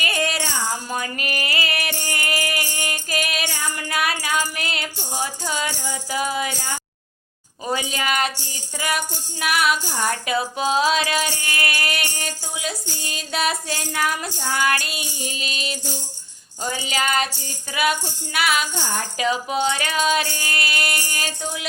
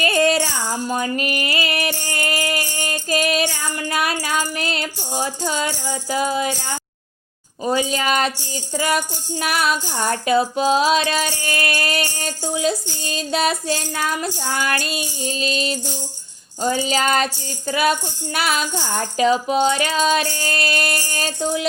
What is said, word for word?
રામને રે કે રામના નામે પથ્થર તરા ઓલ્યા ચિત્રકૂટના ઘાટ પર રે તુલસીદાસે નામ જાણી લીધું ઓલ્યા ચિત્રકૂટના ઘાટ પર રે તુલ